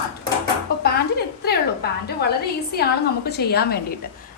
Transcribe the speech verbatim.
അപ്പോൾ പാൻറ്റിന് ഇത്രയേ ഉള്ളൂ. പാൻറ്റ് വളരെ ഈസിയാണ് നമുക്ക് ചെയ്യാൻ വേണ്ടിയിട്ട്.